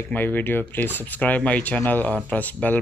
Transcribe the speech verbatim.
like my video, please subscribe my channel or press bell